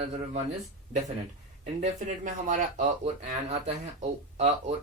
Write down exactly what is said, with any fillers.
One is definite. Indefinite में हमारा अ और एन आता है, अ और